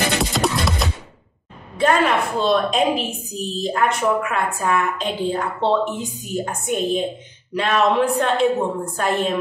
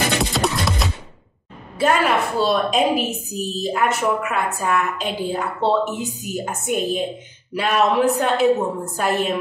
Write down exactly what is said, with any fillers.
Ghana for N D C actual crata ede apo E C aseye na omunsa egwo munsa yem